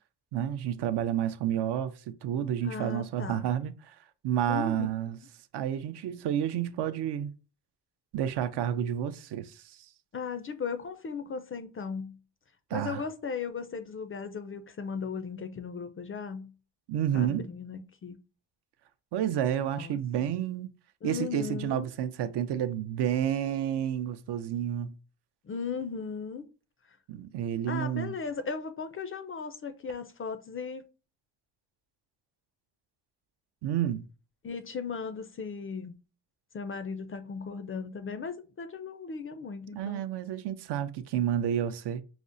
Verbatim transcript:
né? A gente trabalha mais home office e tudo, a gente faz Ah, nosso tá. horário, Uhum. mas aí a gente, isso aí a gente pode deixar a cargo de vocês. Ah, de boa, eu confirmo com você então. Mas eu Tá. gostei, eu gostei dos lugares, eu vi o que você mandou o link aqui no grupo já. Uhum. Abrindo aqui. Pois é, eu achei Nossa. bem. Esse, esse de Uhum. novecentos e setenta ele é bem gostosinho. Uhum. Ele Ah, não. beleza. Eu vou bom que eu já mostro aqui as fotos e, Hum, e te mando se seu marido tá concordando também. Mas ele não liga muito, é, então. mas a gente sabe que quem manda aí é você.